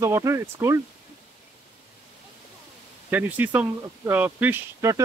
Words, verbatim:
the water? It's cold? Can you see some uh, fish, turtle?